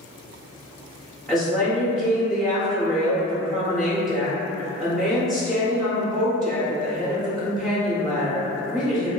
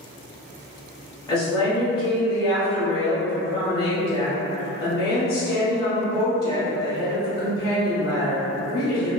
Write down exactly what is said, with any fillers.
As Lanyard gained the after rail of the promenade deck, a man standing on the boat deck at the head of the companion ladder greeted him